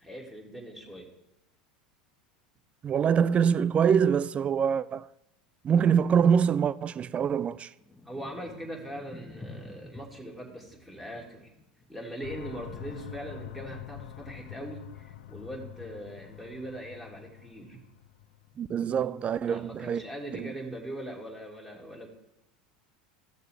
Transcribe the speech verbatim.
هيقفل الدنيا شويه. والله تفكير سو- كويس، بس هو ممكن يفكروا في نص الماتش مش في اول الماتش. هو عمل كده فعلا آه، الماتش اللي فات بس في الاخر، لما لقى ان مارتينيز فعلا الجبهه بتاعته اتفتحت قوي، والواد آه، امبابي بدأ يلعب عليه كتير. بالظبط، ما ايوه ما دي كانش حقيقة. قادر يجاري امبابي ولا ولا ولا ولا